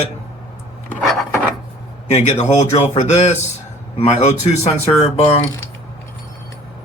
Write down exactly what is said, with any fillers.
Gonna get the hole drill for this, my O two sensor bung.